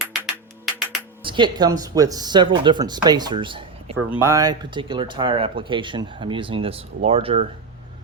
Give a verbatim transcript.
This kit comes with several different spacers. For my particular tire application, I'm using this larger